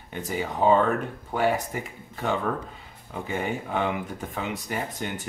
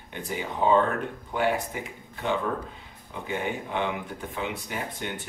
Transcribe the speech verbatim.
It's a hard plastic cover, okay, um, that the phone snaps into.